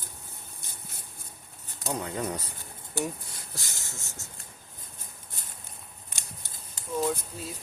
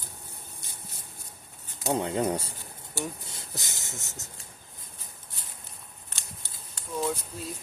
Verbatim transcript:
Oh my goodness. Hmm? Lord, please.